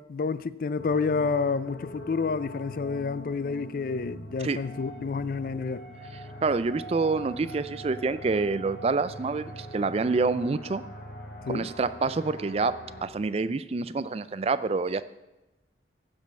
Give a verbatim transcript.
Doncic tiene todavía mucho futuro, a diferencia de Anthony Davis, que ya sí. está en sus últimos años en la N B A. Claro, yo he visto noticias y eso decían que los Dallas Mavericks que la habían liado mucho sí. con ese traspaso, porque ya Anthony Davis, no sé cuántos años tendrá, pero ya